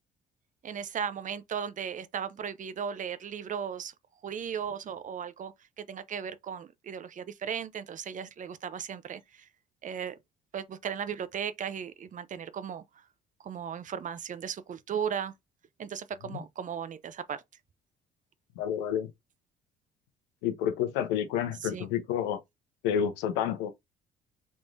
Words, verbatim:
en ese momento donde estaba prohibido leer libros judíos o, o algo que tenga que ver con ideologías diferentes, entonces a ella le gustaba siempre eh, pues buscar en las bibliotecas y, y mantener como, como información de su cultura, entonces fue como, como bonita esa parte. Vale, vale. ¿Y por qué esta película en Sí. específico te gustó tanto?